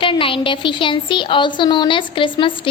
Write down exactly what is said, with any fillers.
nine deficiency, also known as Christmas